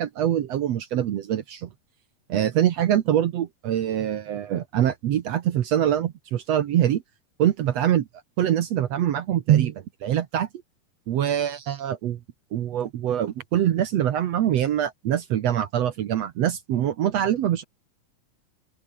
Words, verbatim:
كانت أول أول مشكلة بالنسبة لي في الشغل. آآ تاني حاجة أنت برضه آآ أنا جيت قعدت في السنة اللي أنا ما كنتش باشتغل فيها دي، كنت باتعامل كل الناس اللي باتعامل معاهم تقريبًا العيلة بتاعتي و و و و وكل الناس اللي باتعامل معاهم يا إما ناس في الجامعة، طلبة في الجامعة، ناس م متعلمة بش